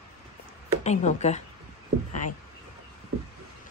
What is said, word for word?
Anh mở kìa. Hai.